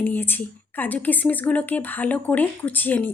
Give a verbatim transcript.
নিয়েছি। কাজু কিশমিশগুলোকে ভালো করে কুচিয়ে নিই।